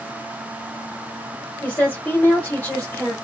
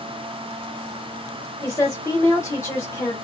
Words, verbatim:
He says female teachers can't